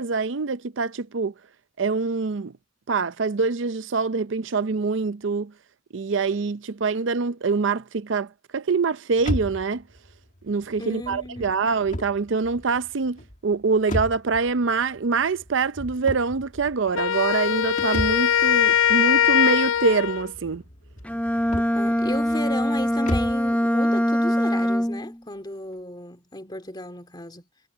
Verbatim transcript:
ainda que tá tipo, é um pá, faz dois dias de sol, de repente chove muito, e aí, tipo, ainda não o mar fica fica aquele mar feio, né, não fica aquele mar Hum. legal e tal, então não tá assim o o legal da praia é ma mais perto do verão do que agora, agora ainda tá muito muito meio termo, assim. Ah, e o verão aí também muda tudo os horários, né, quando em Portugal, no caso.